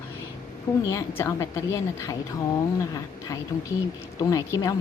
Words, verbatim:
พรุ่งนี้จะเอาแบตเตอรี่นะไถท้องนะคะไถตรงที่ตรงไหนที่ไม่เอา